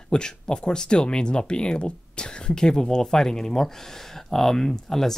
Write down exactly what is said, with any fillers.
which of course still means not being able to, capable of fighting anymore, um, unless